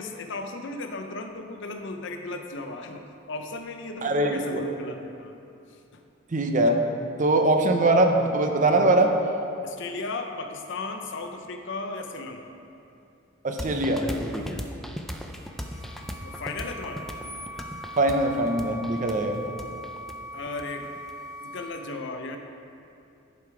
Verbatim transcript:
इतना ऑप्शन थोड़ी देता हूँ, तुरंत तुमको गलत बोलता है कि गलत जवाब, ऑप्शन में नहीं है तो अरे कैसे बोलूं गलत। ठीक है तो ऑप्शन दोबारा बताना दोबारा। ऑस्ट्रेलिया, पाकिस्तान, साउथ अफ्रीका या श्रीलंका? ऑस्ट्रेलिया। ठीक है फाइनल है तुम्हारा? फाइनल फाइनल देखा जाएगा। अरे गलत जवाब यार।